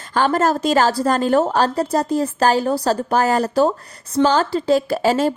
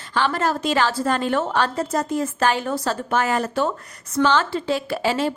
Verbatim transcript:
అమరావతి రాజధానిలో అంతర్జాతీయ స్థాయిలో సదుపాయాలతో స్మార్ట్ టెక్ ఎనేబుల్